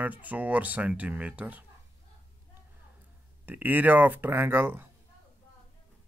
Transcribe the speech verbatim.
four centimeter. The area of triangle